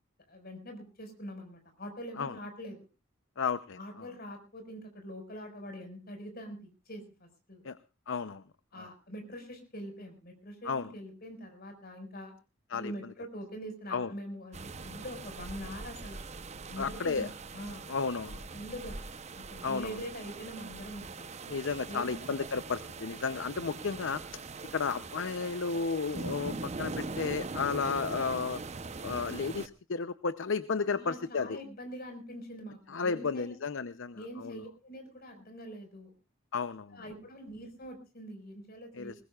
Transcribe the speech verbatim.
వెంటనే బుక్ చేసుకున్నామనమాట. ఆటోలెవరు అవును. రాట్లేదు. రావట్లేదు. ఆటోలు అవును. రాకపోతే ఇంకక్కడ లోకల్ ఆటో వాడు ఎంత అడిగితే అంత ఇచ్చేసి ఫస్టు యాహ్! అవునవును. ఆ! ఆ! మెట్రో స్టేషన్‌కెళ్ళిపోయాం. మెట్రో అవును. స్టేషన్‌కెళ్ళిపోయిన తర్వాత ఇంకా చాలా వాళ్ళు మెట్రో ఇబ్బందికరం. టోకెన్ తీసుకొని అక్కడ అవును. మేము అంటే ఫుడ్ ఒక వన్ అవర్ అసల అక్కడే నీళ్ళు ఆ! అవునవును. నీళ్ళు దొరకవు. అక్కడ అవునవును. డీహైడ్రేట్ అయిపోయినాం అందరం అసల. నిజంగా చాలా నీళ్ళు ఇబ్బందికర పరిస్థితి. నిజంగా. అంటే ముఖ్యంగా ఇక్కడ అబ్బాయిలు ఓహ్, పక్కన పెడితే అలా ఆహ్, ఆహ్, లేడీస్‌కి జరగడం కొ చాలా ఇబ్బందికర ఆ! పరిస్థితి చాలా అది. ఇబ్బందిగా అనిపించింది మాకు. చాలా ఏం ఇబ్బంది. చేయాలి? నిజంగా. నిజంగా. ఏం అవును. చెయ్యాలి అనేది కూడా అర్థం కాలేదు. ఇంకా అవునవునవును. అయిపోవడం నీరసం వచ్చేసింది. ఏం చేయాలో నీరస్ తెలీదు.